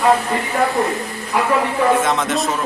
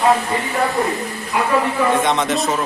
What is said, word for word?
আমাদের সৌর